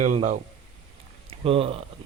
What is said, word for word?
ഉണ്ടാവും. ഇപ്പോൾ